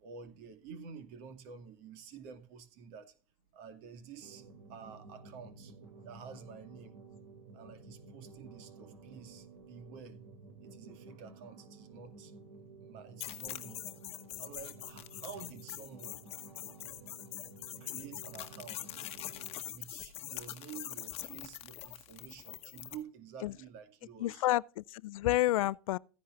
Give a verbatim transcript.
or they, even if they don't tell me, you see them posting that uh, there's this uh, account that has my name and like he's posting this stuff. Please beware, it is a fake account. It is not my. It is not me. I'm like, how did someone create an account which your name, your face, your information to look exactly like In yours? fact, it is very rampant.